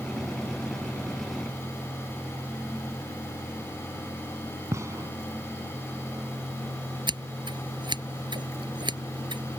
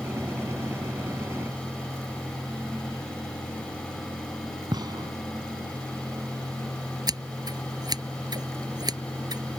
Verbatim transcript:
(no speech)